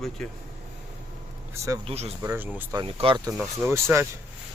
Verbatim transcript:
Все в дуже збереженому стані. Карти в нас не висять.